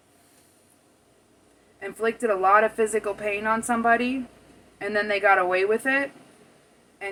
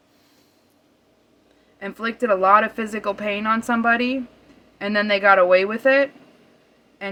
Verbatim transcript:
inflicted a lot of physical pain on somebody, and then they got away with it.